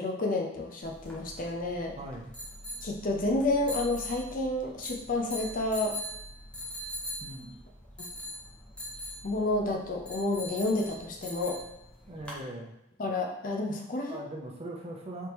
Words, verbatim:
ろくねんっておっしゃってましたよね、はい、きっと全然あの最近出版されたものだと思うので読んでたとしても、えー、だからあでもそこら辺あでもそれそれそれ